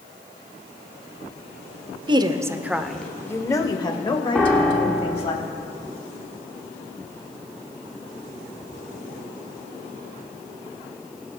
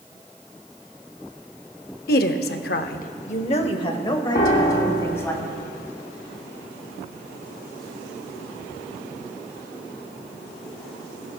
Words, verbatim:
Peters, I cried, you know you have no right to be doing things like that.